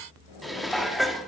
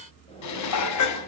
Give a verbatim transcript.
(no speech)